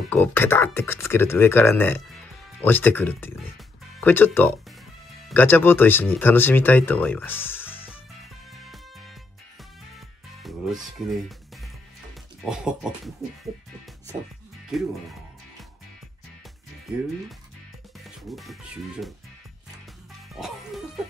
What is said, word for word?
こうペタってくっつけると上からね落ちてくるっていうね。これちょっとガチャ棒と一緒に楽しみたいと思います。よろしくね。おおさっいけるかな。いける？ちょっと急じゃん。